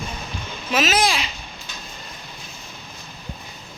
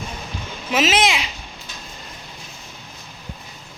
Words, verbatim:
mummy